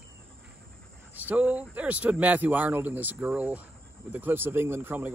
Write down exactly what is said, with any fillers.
So there stood Matthew Arnold and this girl with the cliffs of England crumbling